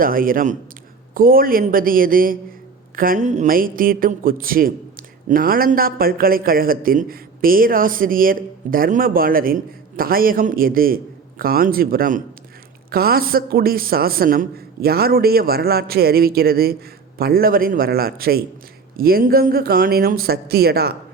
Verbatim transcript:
ஆயிரம். கோல் என்பது எது? கண் மை தீட்டும் குச்சு. நாலந்தா பல்கலைக்கழகத்தின் பேராசிரியர் தர்மபாலரின் தாயகம் எது? காஞ்சிபுரம். காசக்குடி சாசனம் யாருடைய வரலாற்றை அறிவிக்கிறது? பல்லவரின் வரலாற்றை. எங்கெங்கு காணினும் சக்தியடா